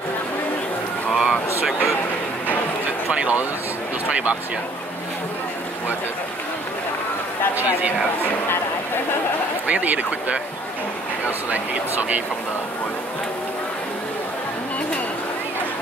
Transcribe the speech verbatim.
Uh, so good. twenty dollars. It was twenty bucks, yeah. Worth it. Cheesy ass. We had to eat it quick though. Else they eat soggy from the oil.